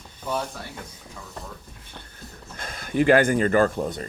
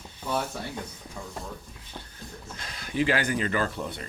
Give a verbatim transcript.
Well, I think it's the cover part. You guys in your door closers.